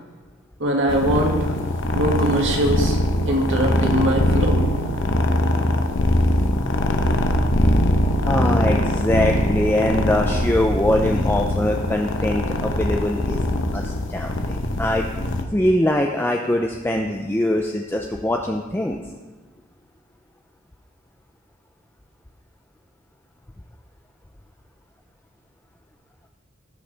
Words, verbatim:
when I want no commercials interrupting my flow. Ah, exactly, and the sheer volume of uh, content available is astounding. I feel like I could spend years just watching things.